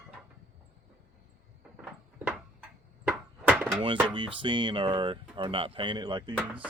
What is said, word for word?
The ones that we've seen are are not painted like these.